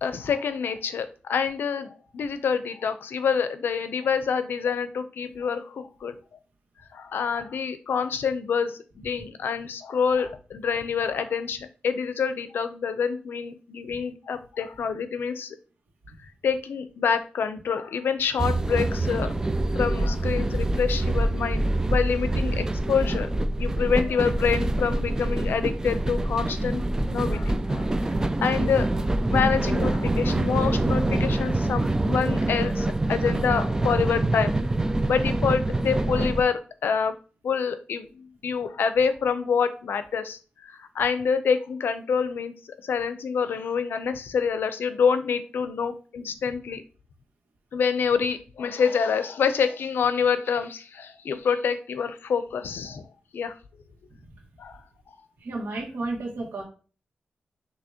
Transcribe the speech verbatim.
a second nature. And uh, digital detox, your the devices are designed to keep you hooked. Uh, the constant buzz, ding, and scroll drain your attention. A digital detox doesn't mean giving up technology, it means taking back control. Even short breaks uh, from screens refresh your mind. By limiting exposure, you prevent your brain from becoming addicted to constant novelty. And uh, managing notification, most notifications someone else agenda for your time. By default they pull your uh, pull you you away from what matters. And uh, taking control means silencing or removing unnecessary alerts. You don't need to know instantly when every message arrives. By checking on your terms, you protect your focus. Yeah. Yeah, my point is a